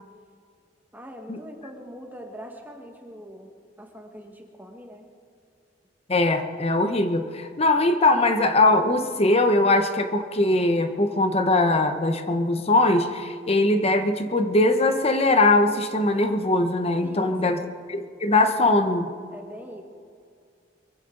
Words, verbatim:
Ah, é muito ruim quando muda drasticamente o, a forma que a gente come, né? É, é horrível. Não, então, mas a- a- o seu, eu acho que é porque, por conta da- das convulsões, ele deve, tipo, desacelerar o sistema nervoso, né? Então, deve Isso, ser que dá sono. é bem isso.